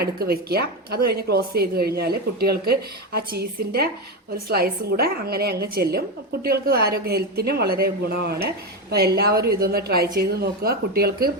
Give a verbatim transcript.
അടുക്ക് വെക്കുക. അത് കഴിഞ്ഞ് ക്ലോസ് ചെയ്ത് കഴിഞ്ഞാൽ കുട്ടികൾക്ക് ആ ചീസിൻ്റെ ഒരു സ്ലൈസും കൂടെ അങ്ങനെ അങ്ങ് ചെല്ലും. കുട്ടികൾക്ക് ആരോഗ്യ ഹെൽത്തിനും വളരെ ഗുണമാണ്. അപ്പോൾ എല്ലാവരും ഇതൊന്ന് ട്രൈ ചെയ്ത് നോക്കുക. കുട്ടികൾക്ക്